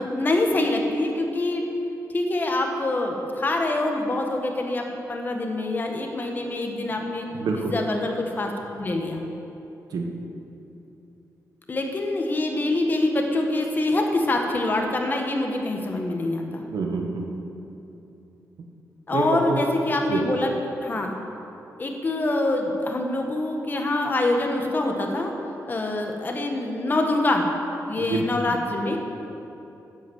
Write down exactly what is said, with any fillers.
नहीं सही लगती है क्योंकि ठीक है आप खा रहे हो, बहुत हो गया चलिए आप पंद्रह दिन में या एक महीने में एक दिन आपने बिल्कुल। पिज़्ज़ा, बर्गर कुछ फ़ास्ट फूड ले लिया। जी। लेकिन ये डेली-डेली बच्चों के सेहत के साथ खिलवाड़ करना ये मुझे कहीं समझ में नहीं आता। हुँ, हुँ, हुँ। नहीं और बात जैसे कि आपने बिल्कुल। बोला हाँ, एक अ, हम लोगों के यहाँ आयोजन उसका होता था अ, अरे नवदुर्गा, ये जी। नवरात्र में